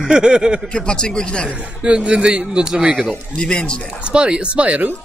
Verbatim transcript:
今日パチンコ行きたいね。全然どっちでもいいけど。リベンジで。スパー、スパーやる？